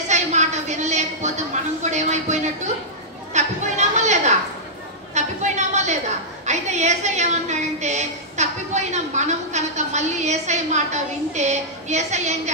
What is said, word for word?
యేసయ్య మాట వినలేకపోతే మనం కూడా ఏమైపోయినట్టు? తప్పిపోయినామా లేదా? తప్పిపోయినామా లేదా? అయితే యేసయ్య ఏమన్నాడంటే తప్పిపోయిన మనం కనుక మళ్ళీ యేసయ్య మాట వింటే యేసయ్య